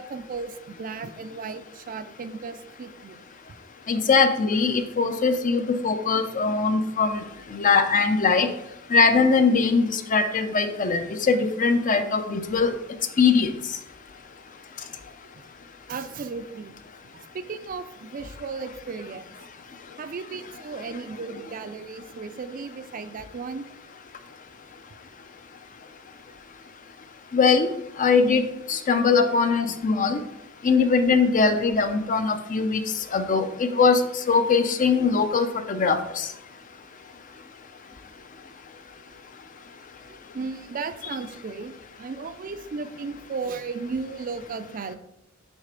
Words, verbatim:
composed black and white shot thinkers quickly. Exactly, it forces you to focus on from la- and light rather than being distracted by color. It's a different kind of visual experience. Absolutely. Speaking of visual experience, have you been to any good galleries recently beside that one? Well, I did stumble upon a small, independent gallery downtown a few weeks ago. It was showcasing local photographers. Hmm, that sounds great. I'm always looking for new local talent.